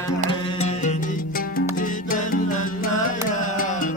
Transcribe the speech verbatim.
عيني جدلنا يا